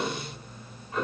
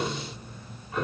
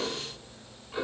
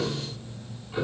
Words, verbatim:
(no speech)